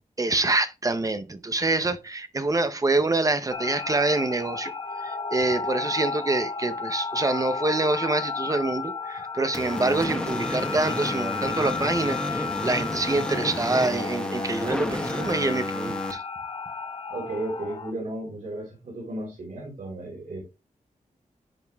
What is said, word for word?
Exactamente. Entonces esa es una, fue una de las estrategias clave de mi negocio. Eh, por eso siento que, que, pues, o sea, no fue el negocio más exitoso del mundo, pero sin embargo, sin publicar tanto, sin mover tanto la página, la gente sigue interesada en, en- en que yo venda perfumes y en mi producto. Ok, ok, Julio, no, muchas gracias por tu conocimiento. me- eh,